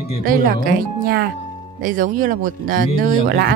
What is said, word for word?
Đây là cái nhà. Đây giống như là một uh, nơi gọi là